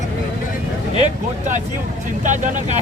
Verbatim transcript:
एक गोष्ट अशी चिंताजनक आहे.